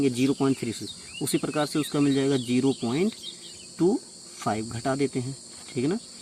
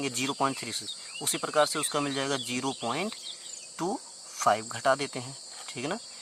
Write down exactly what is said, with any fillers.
Zero point three six, उसी प्रकार से उसका मिल जाएगा जीरो पॉइंट टू फाइव, घटा देते हैं, ठीक है ना।